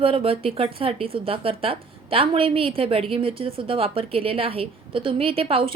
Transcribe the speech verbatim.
बरोबर तिखटसाठी सुद्धा करतात, त्यामुळे मी इथे बेडगी मिरचीचा सुद्धा वापर केलेला आहे. तर तुम्ही इथे पाहू